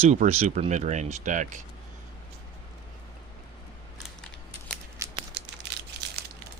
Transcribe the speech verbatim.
super, super mid-range deck.